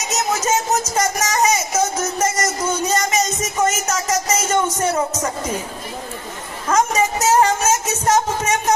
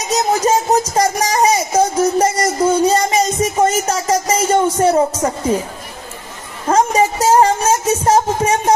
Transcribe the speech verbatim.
कि मुझे कुछ करना है तो जिंदगी दुनिया में ऐसी कोई ताकत नहीं जो उसे रोक सकती है। हम देखते हैं हमने किसका प्रेम